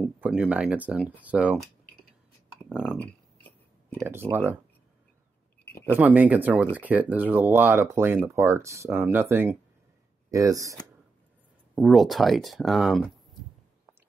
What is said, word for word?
put new magnets in. So um, yeah, just a lot of, that's my main concern with this kit. There's a lot of play in the parts. Um, nothing is real tight. Um,